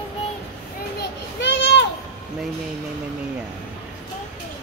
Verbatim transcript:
妹妹妹妹妹妹呀。